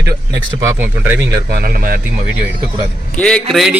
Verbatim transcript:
Next பார்ப்போம். இப்போ டிரைவிங்கில் இருக்கும், அதனால் நம்ம அதிகமாக வீடியோ எடுக்கக்கூடாது. Cake ready.